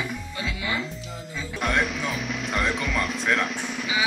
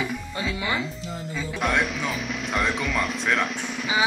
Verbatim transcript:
¿O limón? No, no. Sabe, no, sabe con mancera. Ah.